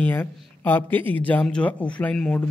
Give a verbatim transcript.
है, आपके एग्ज़ाम जो है ऑफलाइन मोड